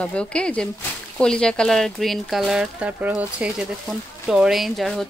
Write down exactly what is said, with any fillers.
হবে। ওকে, যে কলিজা কালার, গ্রিন কালার, তারপরে হচ্ছে এই যে দেখুন অরেঞ্জ আর হচ্ছে